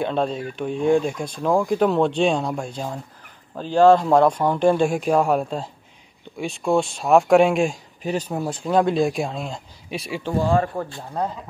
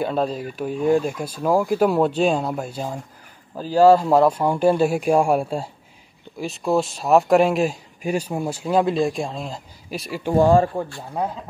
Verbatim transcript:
अंडा देगी। तो ये देखें स्नो की तो मौजें हैं ना भाईजान। और यार हमारा फाउंटेन देखें क्या हालत है। तो इसको साफ़ करेंगे, फिर इसमें मछलियाँ भी लेके आनी हैं। इस इतवार को जाना है।